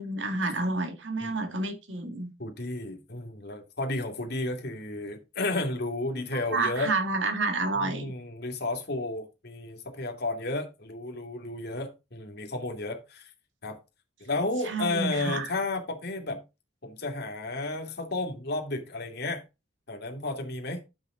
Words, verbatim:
กินอาหารอร่อย ถ้าไม่อร่อยก็ไม่กิน ฟูดดี้อืมแล้วข้อดีของฟูดดี้ก็คือ รู้ดีเทลหาเยอะหาร้านอาหารออืร่อยมรีซอสฟูลมีทรัพยากรเยอะ รู้รู้รู้เยอะอืมมีข้อมูลเยอะครับ แล้วใช่เอ่อค่ะถ้าประเภทแบบผมจะหาข้าวต้มรอบดึกอะไรเงี้ยแถวนั้นพอจะมีไหม